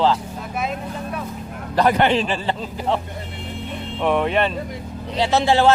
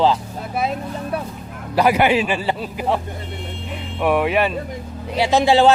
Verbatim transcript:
Gagayin ng langgam. Gagayin ng langgam. Oh, yan. Itong dalawa.